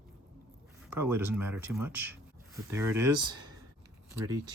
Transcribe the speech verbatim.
Probably doesn't matter too much, but there it is, ready to